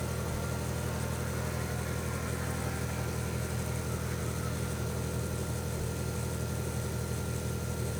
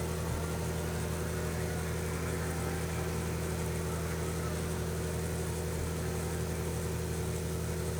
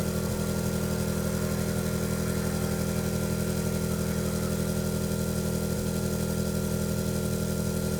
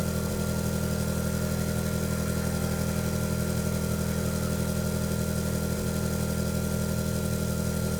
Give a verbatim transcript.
(no speech)